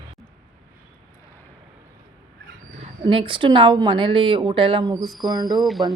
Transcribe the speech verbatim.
next ನಾವು ಮನೇಲಿ ಊಟ ಎಲ್ಲ ಮುಗಿಸ್ಕೊಂಡು ಬಂದು